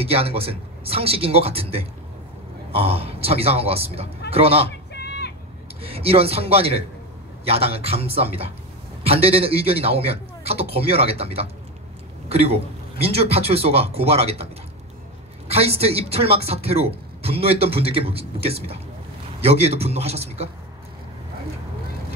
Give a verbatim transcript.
얘기하는 것은 상식인 것 같은데 아, 참 이상한 것 같습니다. 그러나 이런 선관위를 야당은 감쌉니다. 반대되는 의견이 나오면 카톡 검열하겠답니다. 그리고 민주파출소가 고발하겠답니다. 카이스트 입틀막 사태로 분노했던 분들께 묻겠습니다. 여기에도 분노하셨습니까?